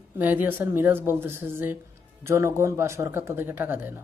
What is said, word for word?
মেহেদী হাসান মিরাজ বলতেছে যে জনগণ বা সরকার তাদেরকে টাকা দেয় না।